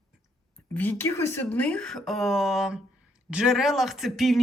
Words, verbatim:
В якихось одних е, джерелах це північ.